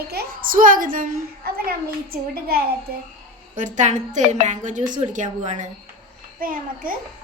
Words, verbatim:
സ്വാഗതം. അപ്പൊ നമ്മൾ ഈ ചൂട് കാലത്ത് ഒരു തണുത്ത ഒരു മാംഗോ ജ്യൂസ് കുടിക്കാൻ പോവാണ്. അപ്പൊ നമുക്ക്